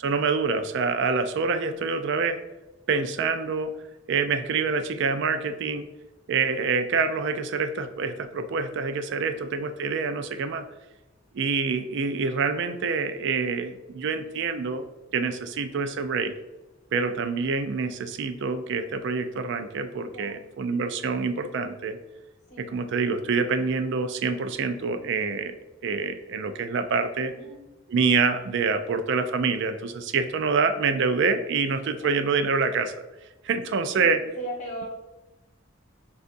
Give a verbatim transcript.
Eso no me dura. O sea, a las horas ya estoy otra vez pensando, eh, me escribe la chica de marketing, eh, eh, Carlos, hay que hacer estas, estas propuestas, hay que hacer esto, tengo esta idea, no sé qué más. Y, y, y realmente eh, yo entiendo que necesito ese break, pero también necesito que este proyecto arranque porque fue una inversión importante. Eh, como te digo, estoy dependiendo cien por ciento eh, eh, en lo que es la parte mía de aporte de la familia. Entonces, si esto no da, me endeudé y no estoy trayendo dinero a la casa. Entonces,